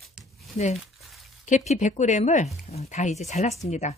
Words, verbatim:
네, 계피 백 그램을 다 이제 잘랐습니다.